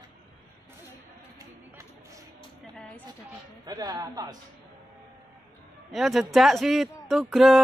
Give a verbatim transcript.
Dadah, atas. Ya jejak situ, Gro.